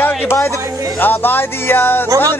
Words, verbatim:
Out, you buy the, uh, buy the, uh,